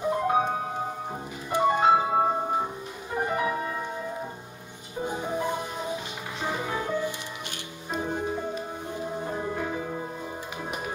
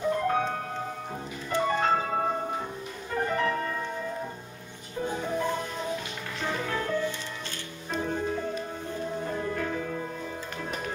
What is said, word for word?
(no speech)